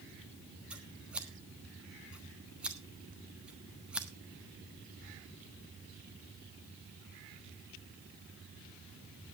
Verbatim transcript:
(no speech)